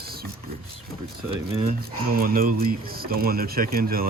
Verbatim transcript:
Super, super tight, man. Don't want no leaks. Don't want no check engine light.